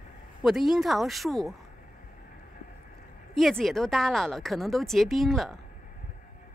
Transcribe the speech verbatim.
我的樱桃树叶子也都耷拉了，可能都结冰了。